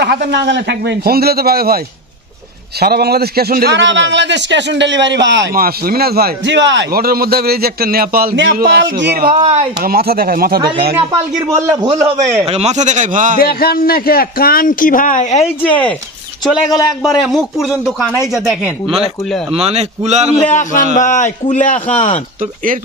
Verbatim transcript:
হাতের নাগালে থাকবেন। ফোন দিলে তো পাবে ভাই, সারা Bangladesh cash on delivery, Sara Bangladesh cash on delivery ভাই। মাশাআল্লাহ মিনাজ ভাই। জি ভাই, লটের মধ্যে এই যে একটা নেপাল নেপাল গির ভাই, আগে মাথা দেখায়, মাথা দেখায়, খালি নেপাল গির বললে ভুল হবে, আগে মাথা দেখায় ভাই। দেখেন না কে কান কি ভাই, এই যে চলে গেল একবারে মুখ পর্যন্ত কান, এই যে দেখেন মানে মানে কুলার কান ভাই, কুলা কান। তো এর